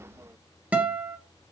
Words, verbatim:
(no speech)